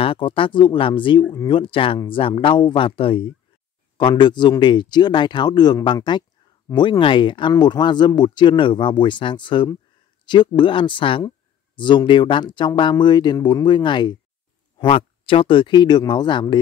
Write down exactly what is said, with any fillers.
có tác dụng làm dịu, nhuận tràng, giảm đau và tẩy. Còn được dùng để chữa đái tháo đường bằng cách mỗi ngày ăn một hoa dâm bụt chưa nở vào buổi sáng sớm trước bữa ăn sáng, dùng đều đặn trong ba mươi đến bốn mươi ngày, hoặc cho tới khi đường máu giảm đến